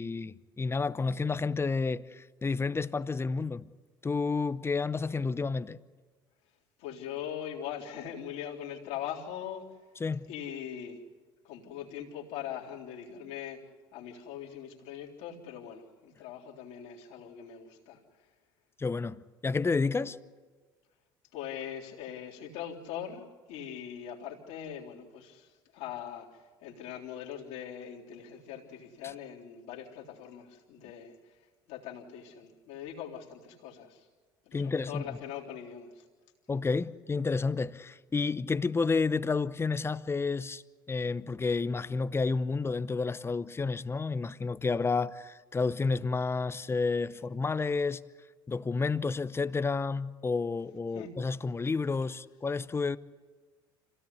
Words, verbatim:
y, y nada, conociendo a gente de, de diferentes partes del mundo. ¿Tú qué andas haciendo últimamente? Pues yo igual, muy liado con el trabajo Sí, y con poco tiempo para dedicarme a mis hobbies y mis proyectos, pero bueno, el trabajo también es algo que me gusta. qué bueno. ¿Y a qué te dedicas? Pues eh, soy traductor y aparte, bueno, pues a entrenar modelos de inteligencia artificial en varias plataformas de data annotation. Me dedico a bastantes cosas, pero Qué sobre todo interesante. relacionado con idiomas. Ok, qué interesante. ¿Y, y qué tipo de, de traducciones haces? Eh, porque imagino que hay un mundo dentro de las traducciones, ¿no? Imagino que habrá traducciones más eh, formales, documentos, etcétera, o, o cosas como libros. ¿Cuál es tu